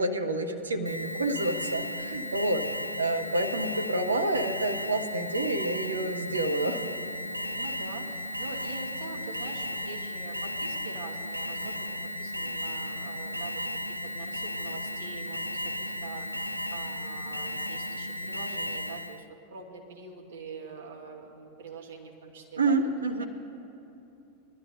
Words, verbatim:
планировала эффективно ими пользоваться. Вот. Поэтому ты права, это классная идея, я ее сделаю. Ну да. Ну и в целом, ты знаешь, есть же подписки разные. Возможно, вы подписаны на, да, вот какие-то на рассылку новостей, может быть, каких-то а, есть еще приложения, да, то есть вот пробные периоды а, приложений в том числе. Mm-hmm. Да,